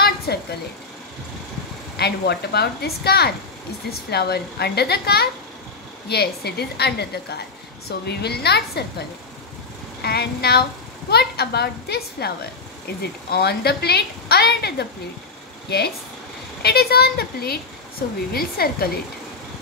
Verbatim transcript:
not circle it. And what about this car? Is this flower under the car? Yes, it is under the car. So we will not circle it. And now, what about this flower? Is it on the plate or under the plate? Yes, it is on the plate. So we will circle it.